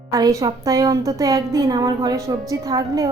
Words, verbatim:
আর এই সপ্তাহে অন্তত একদিন আমার ঘরে সবজি থাকলেও